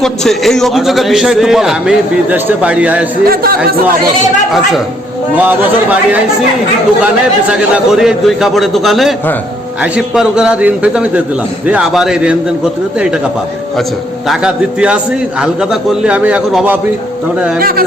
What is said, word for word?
করছে এই অভিযোগের বিষয়ে একটু বলেন। আমি বিদেশে বাড়ি আইছি আচ্ছা নয় বছর বাড়ি আইছি দোকানে বেচা কেনা করি দুই কাপড়ের দোকানে হ্যাঁ আইসি পার ওরা ঋণ পেতে আমি দিয়ে দিলাম দিয়ে আবার এই লেনদেন করতে করতে এই টাকা পাবে আচ্ছা টাকা দিতে আসি হালকাতা করলে আমি এখন অভাবী